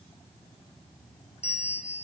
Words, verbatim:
(no speech)